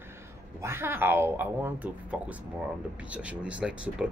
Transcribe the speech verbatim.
Wow, I want to focus more on the beach actually. It's like super